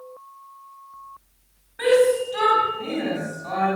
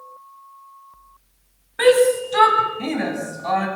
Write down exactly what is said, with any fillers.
Mister Penis on